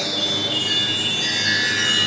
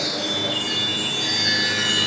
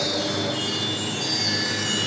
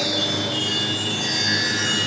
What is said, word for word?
(no speech)